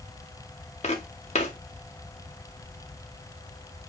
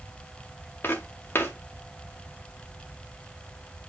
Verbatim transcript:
(no speech)